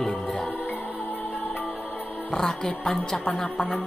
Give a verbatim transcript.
Lindra. Rake panca panapanan